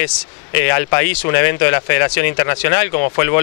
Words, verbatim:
Es eh, al país un evento de la Federación Internacional como fue el